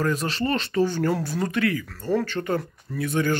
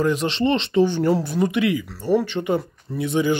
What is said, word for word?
произошло, что в нем внутри. Он что-то не заряжается.